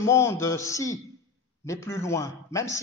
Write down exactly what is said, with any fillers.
monde-ci n'est plus loin, même si